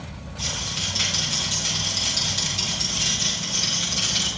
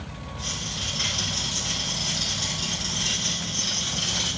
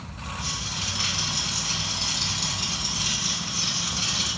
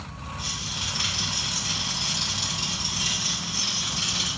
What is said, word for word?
(no speech)